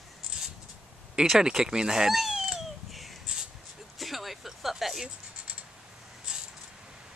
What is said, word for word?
Are you trying to kick me in the head? Throw my flip-flop at you.